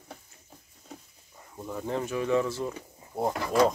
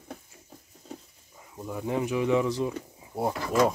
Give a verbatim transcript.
Bularning ham joylari zo'r. Voh, voh.